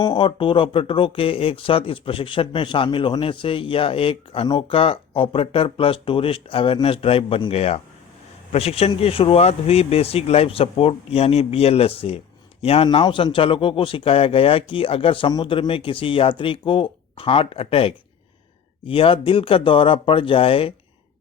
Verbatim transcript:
और टूर ऑपरेटरों के एक साथ इस प्रशिक्षण में शामिल होने से यह एक अनोखा operator plus tourist awareness drive बन गया। प्रशिक्षण की शुरुआत हुई बेसिक लाइफ सपोर्ट यानी बी एल एस से। यहाँ नाव संचालकों को सिखाया गया कि अगर समुद्र में किसी यात्री को हार्ट अटैक या दिल का दौरा पड़ जाए